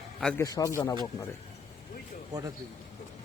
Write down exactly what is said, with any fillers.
আজকে সব জানাবো আপনারে।